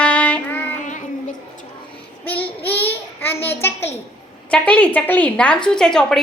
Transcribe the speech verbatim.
બિલ્લી અને ચકલી. ચકલી ચકલી નામ શું છે ચોપડી?